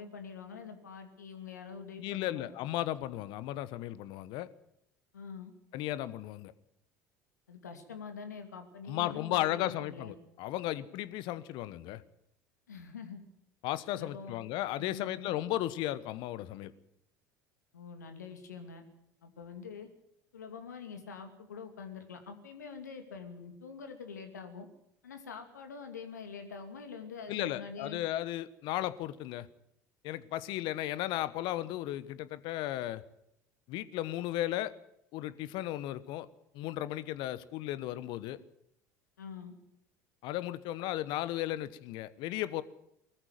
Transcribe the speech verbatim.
பண்ணிருவாங்களா? இந்த பாட்டி இவங்க யாராவது உதவி இல்ல, இல்ல. பண்ணுவாங்களா? அம்மா தான் பண்ணுவாங்க. அம்மா தான் சமையல் பண்ணுவாங்க. ஆ. தனியா தான் பண்ணுவாங்க. அது கஷ்டமா தானே இருக்கும். அப்ப நீங்க அம்மா எதுவும் ரொம்ப உதவி அழகா பண்ண சமைப்பாங்க. முடியாது. அவங்க இப்டி இப்டி சமைச்சுருவாங்கங்க. ஃபாஸ்ட்டா ஓ! சமைச்சுருவாங்க. அதே சமயத்தில ரொம்ப ருசியா இருக்கும் அம்மாவோட சமையல். ஓ! நல்ல விஷயங்க. அப்ப வந்து சுலபமா நீங்க சாப்பிட்டு கூட உட்காந்துருக்கலாம். அப்பயுமே வந்து இப்ப தூங்குறதுக்கு லேட் ஆகும். ஆனா சாப்பாடும் அதே மாரி லேட் ஆகுமா? இல்ல வந்து இல்ல, அதுக்கு இல்ல. முன்னாடியே அது அது நாள பொறுத்துங்க. எனக்கு பசி இல்லன்னா ஏன்னா நான் அப்போலாம் வந்து ஒரு கிட்டத்தட்ட வீட்ல மூணு வேள ஒரு டிஃபன் ஒண்ணு இருக்கும். மூன்றரை மணிக்கு அந்த ஸ்கூல்லேருந்து வரும்போது. ஆ. அத முடிச்சோம்னா, அது நாலு வேளைன்னு வச்சுக்கங்க. வெளிய போ